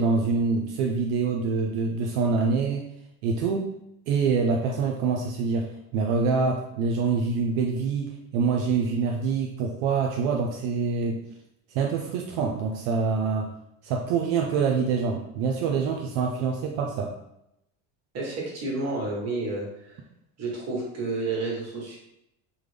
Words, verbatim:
dans une seule vidéo de de de son année et tout et la personne elle commence à se dire: «Mais regarde, les gens ils vivent une belle vie et moi j'ai une vie merdique, pourquoi?» Tu vois? Donc c'est c'est un peu frustrant, donc ça ça pourrit un peu la vie des gens. Bien sûr, les gens qui sont influencés par ça. Effectivement, heu, oui, heu, je trouve que les réseaux sociaux